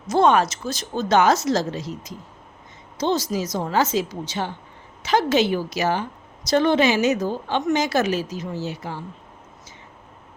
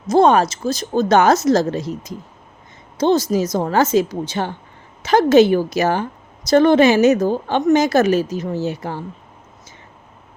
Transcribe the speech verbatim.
वो आज कुछ उदास लग रही थी। तो उसने सोना से पूछा, थक गई हो क्या? चलो रहने दो, अब मैं कर लेती हूँ यह काम।